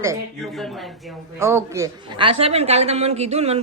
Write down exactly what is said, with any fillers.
okay Ashaben કાલે તમે મને કીધું ને